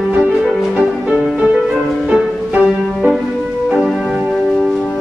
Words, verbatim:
(no speech)